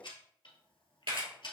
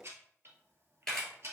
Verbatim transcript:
(no speech)